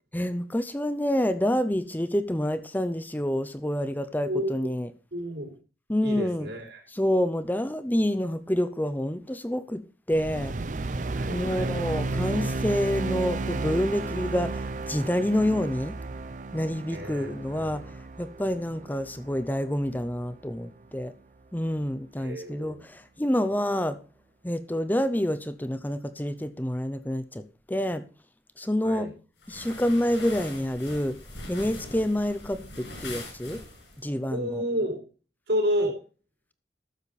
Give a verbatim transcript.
えー昔はね、ダービー連れてってもらえてたんですよ。すごいありがたいことに。おー、ういいですん。ね。そう、もうダービーの迫力はほんとすごくって、もはいはい。う歓声のこうどよめきが地鳴りのように鳴り響くのは、やっぱりなんかすごい醍醐味だなと思って、うん、いたんですけど、今は、えっと、ダービーはちょっとなかなか連れてってもらえなくなっちゃって、そのはい。いっしゅうかんまえぐらいにある エヌエイチケー マイルカップっていうやつ ジーワン の。おお、ちょうど